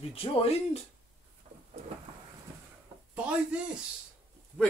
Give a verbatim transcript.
be joined by this. We're